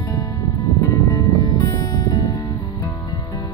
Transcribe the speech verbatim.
(no speech)